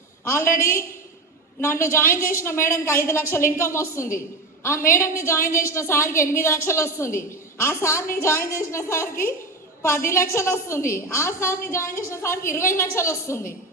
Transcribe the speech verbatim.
Already నన్ను join చేసిన మేడంకి ఐదు లక్షల ఇన్కమ్ వస్తుంది, ఆ మేడంని జాయిన్ చేసిన సార్కి ఎనిమిది లక్షలు వస్తుంది, ఆ సార్ని జాయిన్ చేసిన సార్కి పది లక్షలు వస్తుంది, ఆ సార్ని జాయిన్ చేసిన సార్కి ఇరవై లక్షలు వస్తుంది.